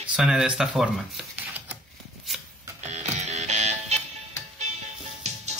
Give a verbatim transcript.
suena de esta forma.